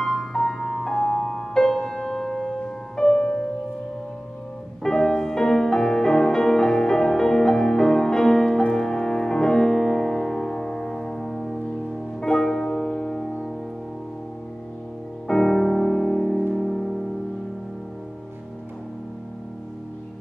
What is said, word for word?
(no speech)